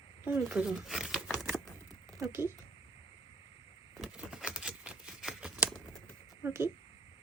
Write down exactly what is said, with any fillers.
너무 예쁘죠? 여기 여기